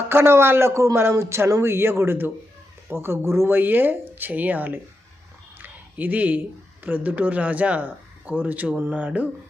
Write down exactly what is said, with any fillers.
పక్కన వాళ్లకు మనం చనువు ఇయ్యకూడదు, ఒక గురువయ్యే చేయాలి. ఇది ప్రొద్దుటూరు రాజా కోరుచూ ఉన్నాడు.